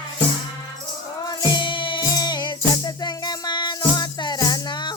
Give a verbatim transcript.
(no speech)